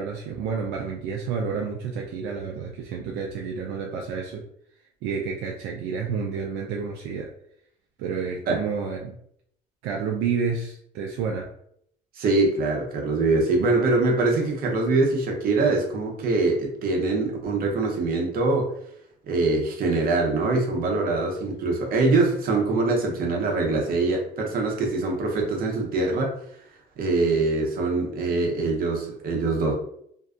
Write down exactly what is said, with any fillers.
valoración. Bueno, en Barranquilla se valora mucho a Shakira, la verdad, que siento que a Shakira no le pasa eso y de que, que Shakira es mundialmente conocida, pero es como eh, Carlos Vives, ¿te suena? Sí, claro, Carlos Vives, sí. Bueno, pero me parece que Carlos Vives y Shakira es como que tienen un reconocimiento eh, general, ¿no? Y son valorados incluso. Ellos son como la excepción a la regla. Si hay personas que sí son profetas en su tierra, eh, son eh, ellos, ellos dos.